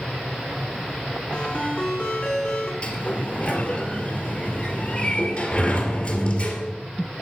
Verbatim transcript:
(no speech)